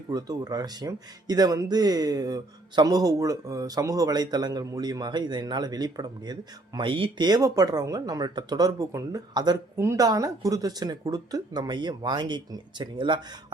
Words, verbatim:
கொடுத்த ஒரு ரகசியம். இதை வந்து சமூக ஊழ சமூக வலைத்தளங்கள் மூலியமாக இதை என்னால் வெளிப்பட முடியாது. மை தேவைப்படுறவங்க நம்மள்கிட்ட தொடர்பு கொண்டு அதற்குண்டான குருதட்சணை கொடுத்து இந்த மையை வாங்கிக்குங்க, சரிங்களா?